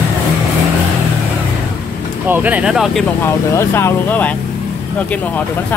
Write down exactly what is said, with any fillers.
Ồ, cái này nó đo kim đồng hồ từ ở sau luôn các bạn. Đo kim đồng hồ từ bánh sau.